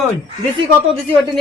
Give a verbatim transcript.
দিছি কত দিছি ওটা